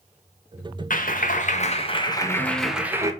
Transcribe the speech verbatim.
Thank you.